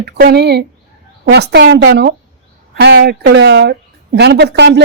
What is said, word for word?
పెట్టుకొని వస్తూ ఉంటాను. ఇక్కడ గణపతి కాంప్లెక్స్